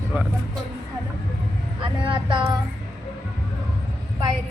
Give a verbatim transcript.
करून झालं आणि आता पायरी